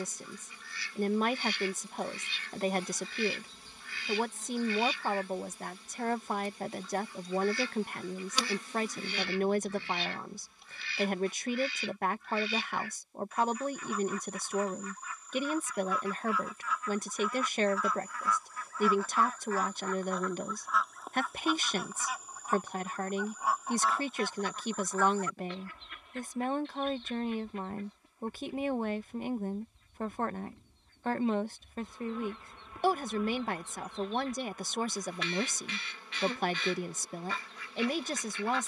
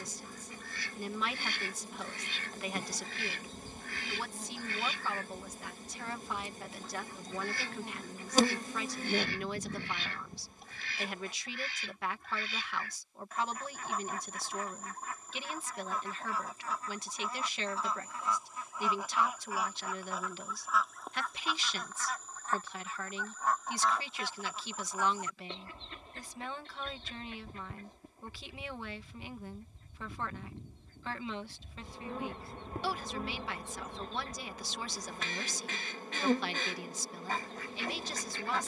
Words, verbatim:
distance, and it might have been supposed that they had disappeared. But what seemed more probable was that, terrified by the death of one of their companions and frightened by the noise of the firearms, they had retreated to the back part of the house, or probably even into the storeroom. Gideon Spilett and Herbert went to take their share of the breakfast, leaving Top to watch under their windows. "Have patience," replied Harding. "These creatures cannot keep us long at bay. This melancholy journey of mine will keep me away from England for a fortnight, or at most for three weeks. The boat has remained by itself for one day at the sources of the Mersey," replied Gideon Spilett. "It may just as well